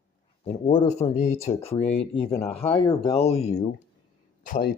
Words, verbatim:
in order for me to create even a higher value type